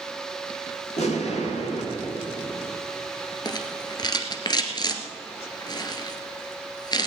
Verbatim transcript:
(no speech)